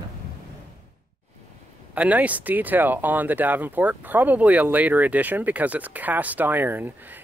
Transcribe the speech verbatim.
A nice detail on the Davenport, probably a later addition because it's cast iron,